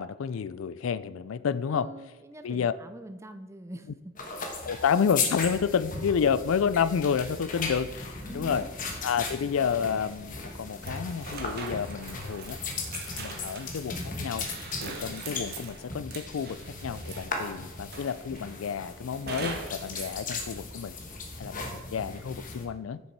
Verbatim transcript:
Mà nó có nhiều người khen thì mình mới tin, đúng hông? Ờ, ít nhất Bây phải được giờ tám mươi phần trăm chứ. ừm, ờ, tám mươi phần trăm nữa mới tới tin, chứ bây giờ mới có năm người làm sao tôi tin được. Đúng rồi, à, thì bây giờ, à, còn một cái nữa nha, ví dụ bây giờ mình thường á, mình ở những cái vùng khác nhau, thì trong cái vùng của mình sẽ có những cái khu vực khác nhau, thì bạn tùy bạn cứ làm thí dụ bằng gà, cái món mới là bằng gà ở trong khu vực của mình, hay là bằng gà những khu vực xung quanh nữa.